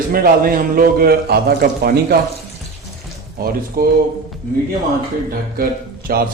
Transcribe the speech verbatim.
इसमें डाल दें हम लोग आधा कप पानी का और इसको मीडियम आंच पे ढककर चार